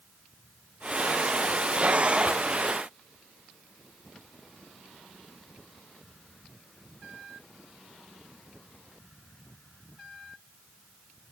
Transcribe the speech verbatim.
(no speech)